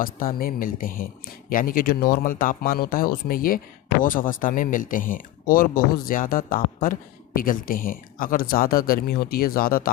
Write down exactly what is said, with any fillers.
अवस्था में मिलते हैं, यानी कि जो नॉर्मल तापमान होता है उसमें ये ठोस अवस्था में मिलते हैं और बहुत ज़्यादा ताप पर पिघलते हैं। अगर ज़्यादा गर्मी होती है, ज़्यादा